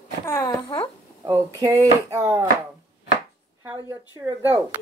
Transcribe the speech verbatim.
Uh-huh. Okay, uh, how your children go?